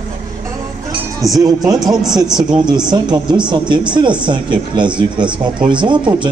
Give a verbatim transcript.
zéro virgule trente-sept secondes cinquante-deux centièmes, c'est la cinquième place du classement provisoire pour Jennifer.